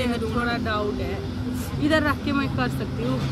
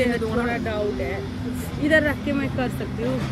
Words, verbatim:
थोड़ा डाउट है, इधर रख के मैं कर सकती हूँ।